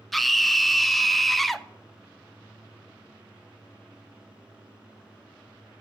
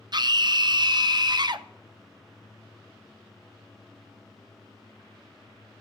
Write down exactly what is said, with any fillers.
(no speech)